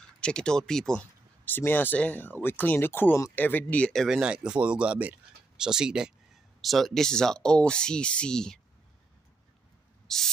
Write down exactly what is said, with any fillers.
Check it out, people. See me I say, we clean the chrome every day, every night before we go to bed. So see it there. So this is a O C C